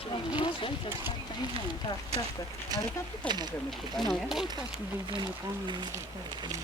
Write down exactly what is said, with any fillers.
Tak, tak, tak. Ale tam tutaj możemy chyba, nie? No, tak, wyjdziemy tam i wystarczy.